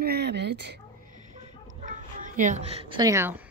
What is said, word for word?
rabbit. Yeah, so anyhow,